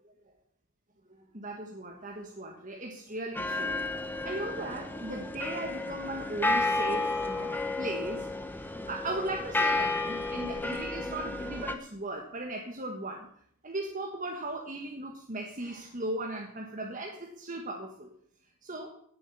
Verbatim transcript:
That is what, that is what. Re- It's really true. And you know that the day I become my own safe, you know, place, I, I would like to say that, you know, in the eating is not pretty but it's worth, but in episode one. And we spoke about how eating looks messy, slow, and uncomfortable, and it's still powerful. So